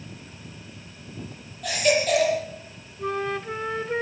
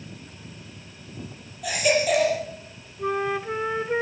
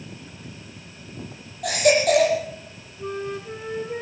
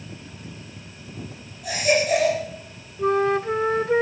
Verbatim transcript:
(no speech)